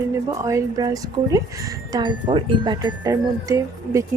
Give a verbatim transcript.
নেব oil brush করে। তারপর এই ব্যাটারটার মধ্যে বেকিং